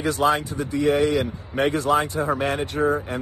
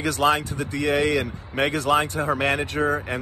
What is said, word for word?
Mega's lying to the D A and Mega's lying to her manager, and